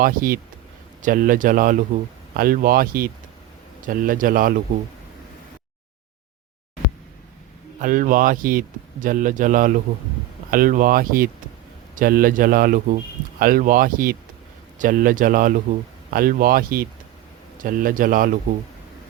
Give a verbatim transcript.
வாஹீத் ஜல்ல ஜலாலுஹு, அல் வாஹீத் ஜல்ல ஜலாலுஹு, அல் வாஹீத் ஜல்ல ஜலாலுஹு, அல் வாஹீத் ஜல்ல ஜலாலுஹு, அல் வாஹீத் ஜல்ல ஜலாலுஹு, அல் வாஹீத் ஜல்ல ஜலாலுஹு.